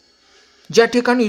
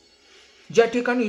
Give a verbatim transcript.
ज्या ठिकाणी